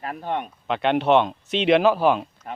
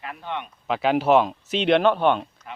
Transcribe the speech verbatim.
กันทองประกันทองสี่เดือนเนาะทอง